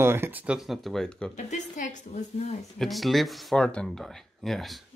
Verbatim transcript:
No, it's that's not the way it goes. But this text was nice, right? It's live, fart and die. Yes.